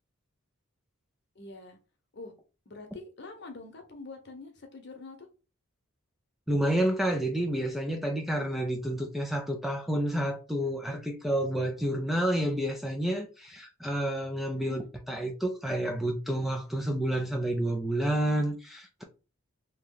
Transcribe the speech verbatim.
Iya. Uh, berarti lama dong Kak pembuatannya satu jurnal tuh? Lumayan Kak, jadi biasanya tadi karena dituntutnya satu tahun satu artikel buat jurnal ya biasanya eh, ngambil data itu kayak butuh waktu sebulan sampai dua bulan.